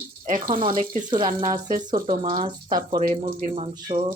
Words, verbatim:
এখন অনেক কিছু রান্না আছে, ছোট মাছ, তারপরে মুরগির মাংস।